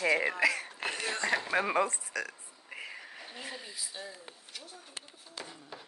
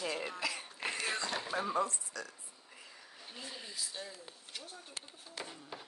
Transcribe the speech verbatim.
head. Mimosas. Need to be stirred. What was I looking for?